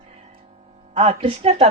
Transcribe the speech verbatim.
ఆ కృష్ణ